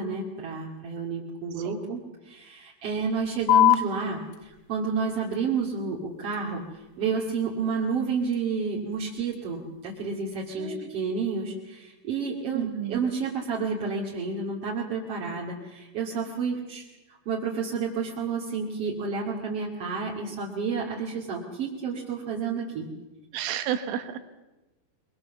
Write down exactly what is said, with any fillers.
né, pra pra reunir com o Sim. grupo. Eh, nós chegamos lá, quando nós abrimos o o carro, veio, assim, uma nuvem de mosquito, daqueles insetinhos pequenininhos, e eu eu não Uhum. tinha passado o repelente ainda, não estava preparada, eu só fui o meu professor depois falou, assim, que olhava pra minha cara e só via a descrição: "Que que eu estou fazendo aqui?".